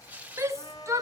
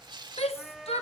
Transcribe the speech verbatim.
Biz